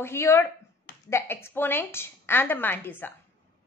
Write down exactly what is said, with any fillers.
Here the exponent and the mantissa.